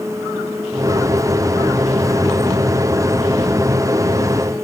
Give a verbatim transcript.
(no speech)